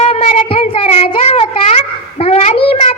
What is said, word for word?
मराठ्यांचा राजा होता भवानी माता